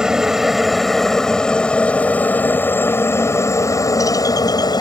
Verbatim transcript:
(no speech)